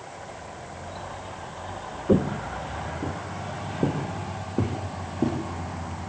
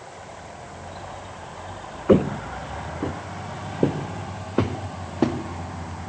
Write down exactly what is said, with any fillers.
(no speech)